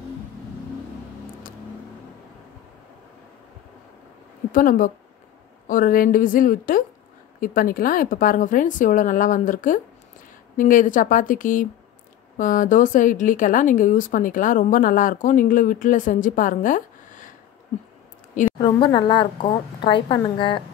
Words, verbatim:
இப்போ நம்ம ஒரு ரெண்டு விசில் விட்டு இது பண்ணிக்கலாம். இப்போ பாருங்கள் ஃப்ரெண்ட்ஸ், எவ்வளோ நல்லா வந்திருக்கு. நீங்கள் இது சப்பாத்திக்கு, தோசை, இட்லிக்கெல்லாம் நீங்கள் யூஸ் பண்ணிக்கலாம். ரொம்ப நல்லாயிருக்கும். நீங்களும் வீட்டில் செஞ்சு பாருங்கள். இது ரொம்ப நல்லாயிருக்கும். ட்ரை பண்ணுங்கள்.